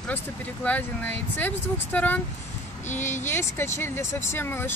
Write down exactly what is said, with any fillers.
Просто перекладина и цепь с двух сторон. И есть качель для совсем малышей.